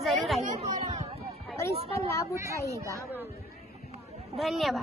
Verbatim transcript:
जरूर आइएगा और इसका लाभ उठाइएगा। धन्यवाद।